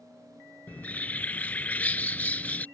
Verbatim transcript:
(no speech)